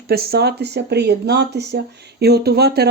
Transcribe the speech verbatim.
підписатися, приєднатися і готувати